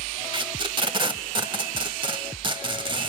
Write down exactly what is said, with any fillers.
(no speech)